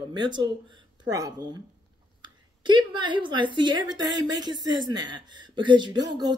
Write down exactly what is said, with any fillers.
a mental problem. Keep in mind, he was like, see, everything making sense now because you don't go